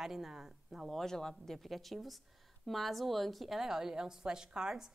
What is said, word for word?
na, na loja lá de aplicativos, mas o Anki é legal, ele é uns flashcards